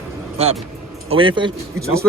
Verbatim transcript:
What happened? Oh, we ain't finished? You, no.